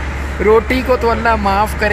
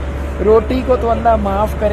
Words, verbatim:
रोटी को तो अल्लाह माफ़ करे।